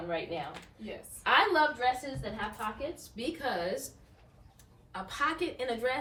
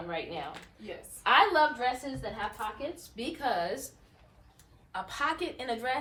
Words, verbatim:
right now. Yes. I love dresses that have pockets because a pocket in a dress